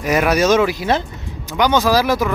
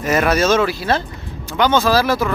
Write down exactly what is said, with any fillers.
eh, radiador original. Vamos a darle otro